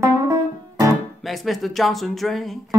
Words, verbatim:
Max Mister Johnson drink.